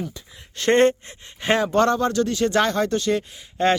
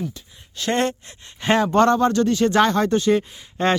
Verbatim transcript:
সে হ্যাঁ বরাবর যদি সে যায় হয়তো সে